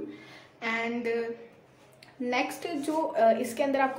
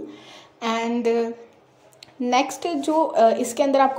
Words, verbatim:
and next जो इसके अंदर आपको